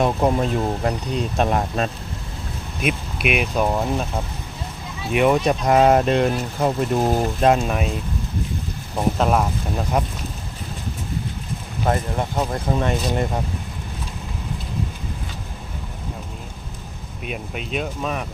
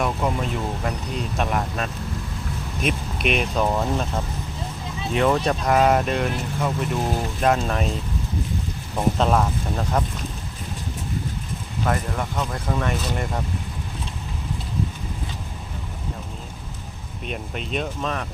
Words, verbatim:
เราก็มาอยู่กันที่ตลาดนัดทิพย์เกษรนะครับเดี๋ยวจะพาเดินเข้าไปดูด้านในของตลาดกันนะครับไปเดี๋ยวเราเข้าไปข้างในกันเลยครับแถวนี้เปลี่ยนไปเยอะมาก